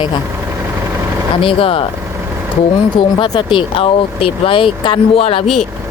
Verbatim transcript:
ค่ะอันนี้ก็ถุงถุงพลาสติกเอาติดไว้กันวัวเหรอพี่